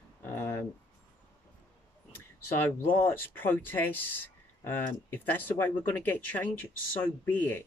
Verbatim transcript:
Um, so riots, protests, um, if that's the way we're going to get change, so be it.